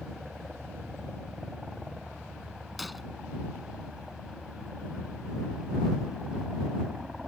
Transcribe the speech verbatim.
(no speech)